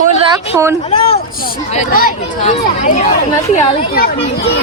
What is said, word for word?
phone રાખ phone નથી આવતું